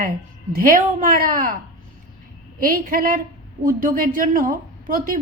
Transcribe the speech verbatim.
ঢেউ মারা। এই খেলার উদ্যোগের জন্য প্রতি